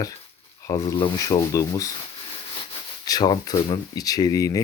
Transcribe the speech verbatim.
Hazırlamış olduğumuz çantanın içeriğini